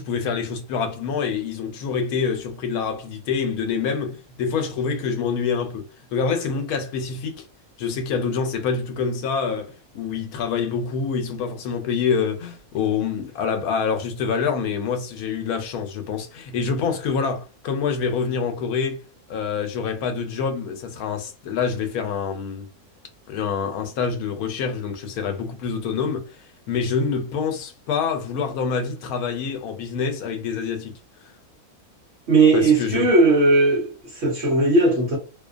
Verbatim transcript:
pouvais faire les choses plus rapidement et ils ont toujours été euh, surpris de la rapidité. Ils me donnaient même, des fois je trouvais que je m'ennuyais un peu. Donc après c'est mon cas spécifique. Je sais qu'il y a d'autres gens, c'est pas du tout comme ça, euh, où ils travaillent beaucoup, ils sont pas forcément payés euh, au, à, la, à leur juste valeur, mais moi c'est- j'ai eu de la chance, je pense. Et je pense que voilà, comme moi je vais revenir en Corée, euh, j'aurai pas de job, ça sera un, là je vais faire un, un, un stage de recherche, donc je serai beaucoup plus autonome. Mais je ne pense pas vouloir dans ma vie travailler en business avec des Asiatiques. Mais Parce que est-ce que je... euh, ça te surveillait à ton taf?